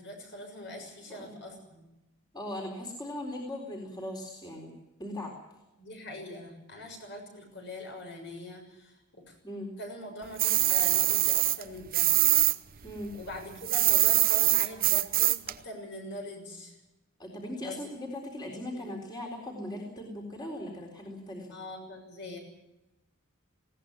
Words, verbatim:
دلوقتي خلاص ما بقاش في شغف اصلا. اه انا بحس كل ما بنكبر بن خلاص يعني بنتعب. دي حقيقة. انا اشتغلت في الكلية الاولانية امم. وكان الموضوع معتمد على النولج اكتر من الدراسة، امم. وبعد كده الموضوع اتحول معايا براكتس اكتر من النولج. طب انتي اصلا بس الكليه بتاعتك القديمه كانت ليها علاقه بمجال الطب وكده ولا كانت حاجه مختلفه؟ اه تغذية.